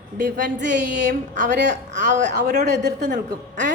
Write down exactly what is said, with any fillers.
Defence ചെയ്യുകയും അവർ അവരോട് എതിർത്ത് നിൽക്കും.